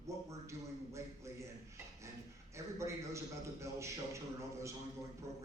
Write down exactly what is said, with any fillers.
what we're doing lately, and, and everybody knows about the Bell Shelter and all those ongoing programs.